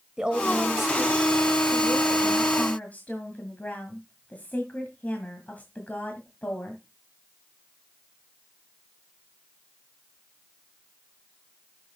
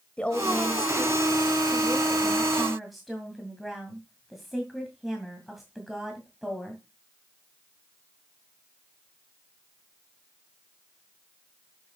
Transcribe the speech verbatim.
The old man stood to look at the hammer of stone from the ground, the sacred hammer of the god Thor.